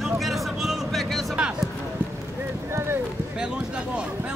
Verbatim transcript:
Não quero essa bola no pé, quero essa bola. Pé longe da bola. Pé